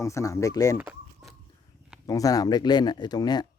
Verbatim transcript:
ตรงสนามเด็กเล่นตรงสนามเด็กเล่นอ่ะไอ้ตรงเนี้ย